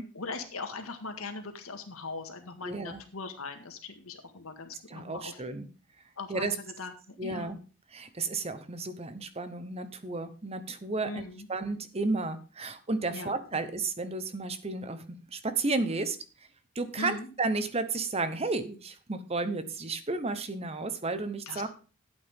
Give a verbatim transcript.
Oder ich gehe auch einfach mal gerne wirklich aus'm Haus, einfach mal in die Ja. Natur rein. Das bringt mich auch immer ganz Ist gut noch doch mal auch auf schön. auf Ja, andere das Gedanken, ja. ja, das ist ja auch 'ne super Entspannung, Natur. Natur Mhm. entspannt immer. Und der Ja. Vorteil ist, wenn du zum Beispiel aufm spazieren gehst, du kannst Mhm. dann nicht plötzlich sagen: „Hey, ich m räume jetzt die Spülmaschine aus“, weil du nicht sagst